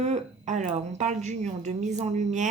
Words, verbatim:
Alors, on parle d'union, de mise en lumière.